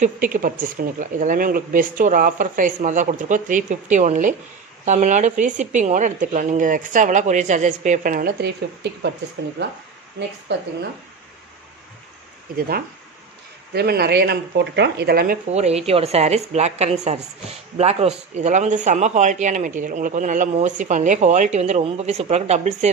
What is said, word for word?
ஃபிஃப்டிக்கு பர்ச்சேஸ் பண்ணிக்கலாம். இதெல்லாமே உங்களுக்கு பெஸ்ட்டு ஒரு ஆஃபர் ப்ரைஸ் மாதிரி தான் கொடுத்துருக்கோம். Three fifty only, Tamil Nadu free ஷிப்பிங்கோடு எடுத்துக்கலாம். நீங்கள் எக்ஸ்ட்ராவெல்லாம் கொரியர் சார்ஜஸ் பே பண்ண வேண்டாம். த்ரீ ஃபிஃப்டிக்கு பர்ச்சேஸ் பண்ணிக்கலாம். நெக்ஸ்ட் பார்த்திங்கன்னா இதுதான், இதெல்லாமே நிறைய நம்ம போட்டுட்டோம். இதெல்லாமே four எயிட்டியோட saris, black currant saris, black rose. இதெல்லாம் வந்து செம்ம குவாலிட்டியான மெட்டீரியல். உங்களுக்கு வந்து நல்ல மோஸ்ட்லி பண்ணலையே குவாலிட்டி வந்து ரொம்பவே சூப்பராக இருக்கும். டபுள்